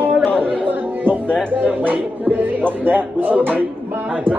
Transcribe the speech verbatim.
Love that, that way, love that, we celebrate.